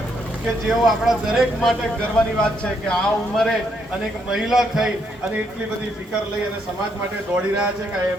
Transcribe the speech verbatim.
કે જેઓ આપણા દરેક માટે ગર્વની વાત છે કે આ ઉંમરે અને એક મહિલા થઈ અને એટલી બધી ફિકર લઈ અને સમાજ માટે દોડી રહ્યા છે કે